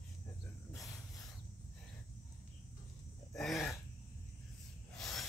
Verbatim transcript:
(no speech)